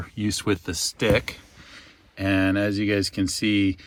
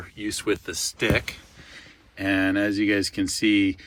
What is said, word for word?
use with the stick. And as you guys can see,